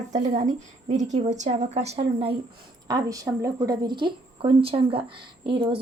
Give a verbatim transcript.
వార్తలు కానీ వీరికి వచ్చే అవకాశాలు ఉన్నాయి. ఆ విషయంలో కూడా వీరికి కొంచెంగా ఈరోజు